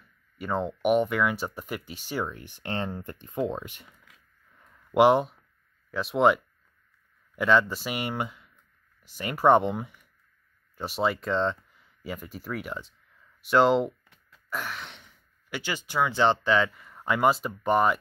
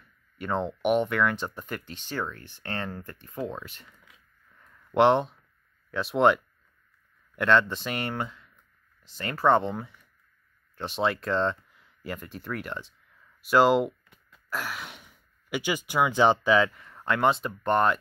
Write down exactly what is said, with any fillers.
you know, all variants of the fifty series and fifty-fours. Well, guess what? It had the same same problem, just like uh, the M fifty-three does. So, it just turns out that I must have bought